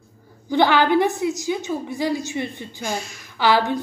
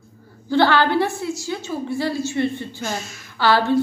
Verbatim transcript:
Dur abi nasıl içiyor? Çok güzel içiyor sütü. Abin